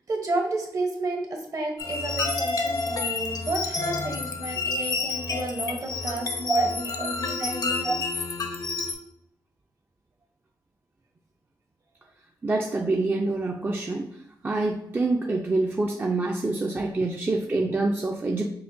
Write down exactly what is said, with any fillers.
The job displacement aspect is a big concern for me. What happens when A I can do a lot of tasks more efficiently than humans? That's the billion dollar question. I think it will force a massive societal shift in terms of education